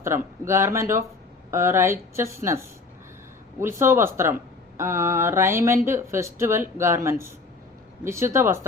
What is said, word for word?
വസ്ത്രം, garment of righteousness. ഉത്സവ വസ്ത്രം, റൈമൻഡ് ഫെസ്റ്റിവൽ ഗാർമെന്റ്സ്. വിശുദ്ധ വസ്ത്രം